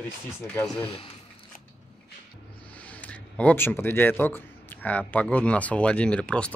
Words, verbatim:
трястись на газели. В общем, подведя итог, погода у нас во Владимире просто